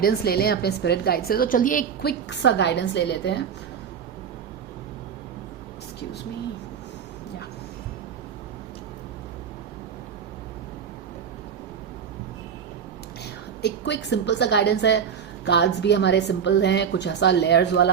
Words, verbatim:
Guidance ले लें अपने स्पिरिट गाइड से। तो चलिए एक क्विक सा गाइडेंस ले लेते हैं। एक्सक्यूज मी, या एक क्विक सिंपल सा गाइडेंस है। कार्ड्स भी हमारे सिंपल हैं, कुछ ऐसा लेयर्स वाला